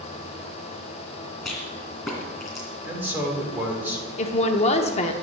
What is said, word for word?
And so it was. If one was found,